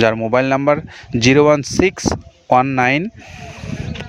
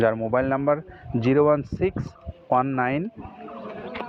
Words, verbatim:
যার mobile number zero one six one nine